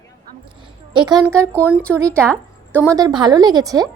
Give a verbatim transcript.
এখানকার কোন চুড়িটা তোমাদের ভালো লেগেছে